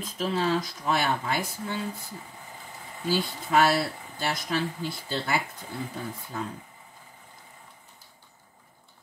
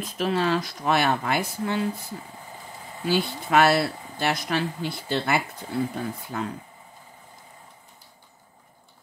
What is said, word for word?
Düngerstreuer Weißmünzen, nicht weil der stand nicht direkt in den Flammen.